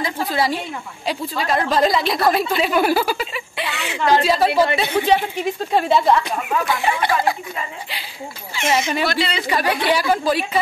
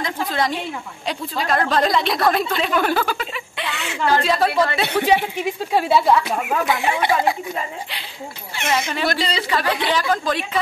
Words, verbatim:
পুচু রানী এই পুচুকে কারোর ভালো লাগলে কমেন্ট করে বলো। তুই এখন প্রত্যেক পুচু এখন কি বিস্কুট খাবি দেখা, তো এখন বিস্কুট খাবে, এখন পরীক্ষা